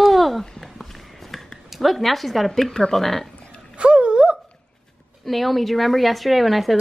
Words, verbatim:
Oh. Look, now she's got a big purple mat. Woo! Naomi, do you remember yesterday when I said